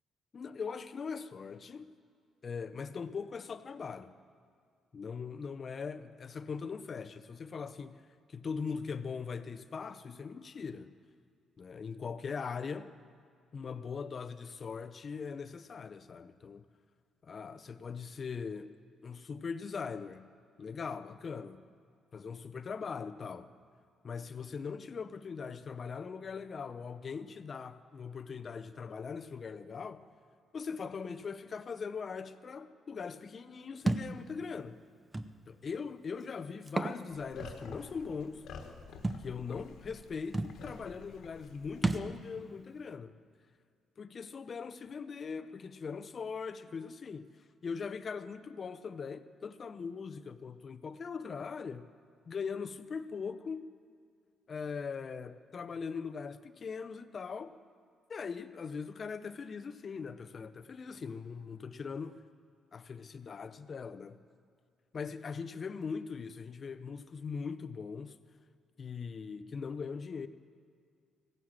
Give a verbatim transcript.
Não, eu acho que não é sorte, é, mas tampouco é só trabalho. Não, não é, essa conta não fecha. Se você falar assim que todo mundo que é bom vai ter espaço, isso é mentira, né? Em qualquer área, uma boa dose de sorte é necessária, sabe? Então, ah, você pode ser um super designer, legal, bacana, fazer um super trabalho, e tal. Mas se você não tiver a oportunidade de trabalhar num lugar legal, ou alguém te dá uma oportunidade de trabalhar nesse lugar legal, você fatalmente vai ficar fazendo arte para lugares pequenininhos sem ganhar muita grana. Então, eu, eu já vi vários designers que não são bons, que eu não respeito, trabalhando em lugares muito bons, ganhando muita grana. Porque souberam se vender, porque tiveram sorte, coisa assim. E eu já vi caras muito bons também, tanto na música quanto em qualquer outra área, ganhando super pouco, é, trabalhando em lugares pequenos e tal. E aí, às vezes, o cara é até feliz assim, né? A pessoa é até feliz assim, não, não tô tirando a felicidade dela, né? Mas a gente vê muito isso, a gente vê músicos muito bons que, que não ganham dinheiro.